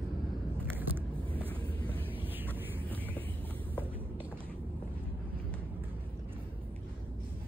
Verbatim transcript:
(no speech)